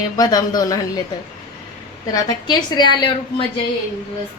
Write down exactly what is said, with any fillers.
बदाम दोन आणले तर तर आता केशरी आल्यावर मजा येईल.